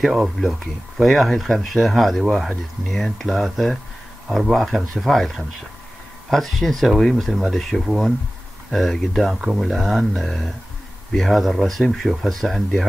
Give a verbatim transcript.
اوف بلوكينج. فياخذ خمسة، هذه واحد اثنين ثلاثة أربعة خمسة، فهاي الخمسة. هسه شو نسوي؟ مثل ما تشوفون آه قدامكم الآن آه بهذا الرسم. شوف هسه عندي